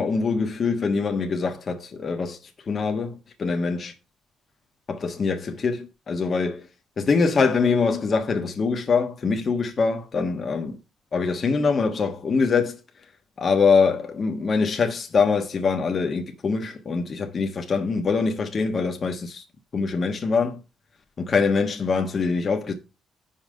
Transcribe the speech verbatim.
unwohl gefühlt, wenn jemand mir gesagt hat, äh, was ich zu tun habe. Ich bin ein Mensch, habe das nie akzeptiert. Also, weil das Ding ist halt, wenn mir jemand was gesagt hätte, was logisch war, für mich logisch war, dann ähm, habe ich das hingenommen und habe es auch umgesetzt. Aber meine Chefs damals, die waren alle irgendwie komisch und ich habe die nicht verstanden, wollte auch nicht verstehen, weil das meistens komische Menschen waren und keine Menschen waren, zu denen ich aufge